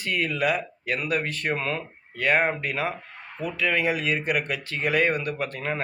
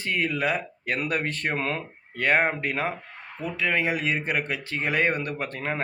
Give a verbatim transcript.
இல்லை எந்த விஷயமும். ஏன் அப்படின்னா கூட்டணிகள் இருக்கிற கட்சிகளே வந்து பார்த்திங்கன்னா